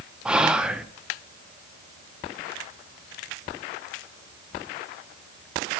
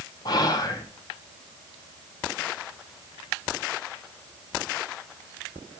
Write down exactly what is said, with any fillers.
I